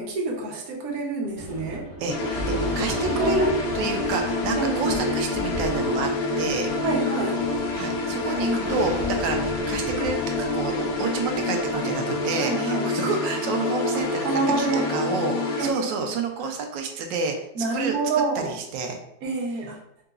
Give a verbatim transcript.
器具貸してくれるんですね。え、貸してくれるというか、なんか工作室みたいなのがあって、はいはい、そこに行くと、だから貸してくれるとか、こうお家持って帰ってくるんじゃなくて、そのホームセンターの買った木とかを、そうそう、その工作室で作る作ったりして。えー、あ